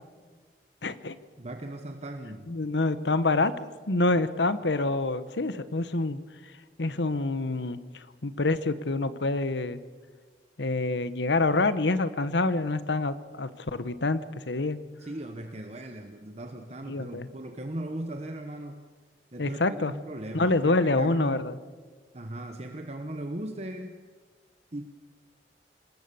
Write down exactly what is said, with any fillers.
Va que no están tan... No están baratas, no están, pero sí, es, es un, es un, un precio que uno puede eh, llegar a ahorrar y es alcanzable, no es tan ab- absorbitante que se diga. Sí, hombre, que duele, te está soltando, Sí, pero hombre. por lo que a uno le gusta hacer, hermano, entonces no hay Exacto, no problema. le Siempre duele a que a uno, uno, ¿verdad? ajá, siempre que a uno le guste y